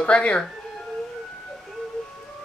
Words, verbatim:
Look right here.